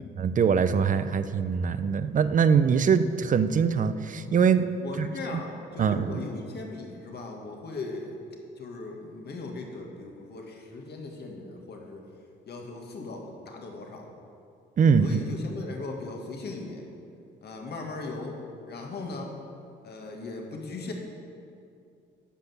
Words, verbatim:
嗯，对我来说还还挺难的。那那你是很经常，因为我是这样，就是我嗯有一千米是吧？我会就是没有这个，比如说时间的限制，或者是要求速度达到多少，所以就嗯相对来说比较随性一点，呃，慢慢儿游，然后呢，呃，也不局限，